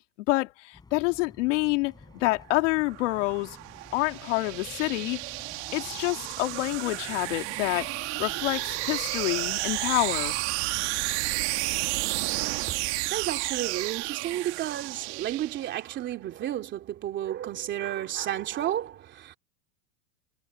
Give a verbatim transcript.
But that doesn't mean that other boroughs aren't part of the city. It's just a language habit that reflects history and power. That's actually really interesting because language actually reveals what people will consider central.